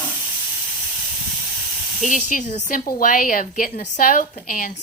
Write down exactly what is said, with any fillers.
He just uses a simple way of getting the soap and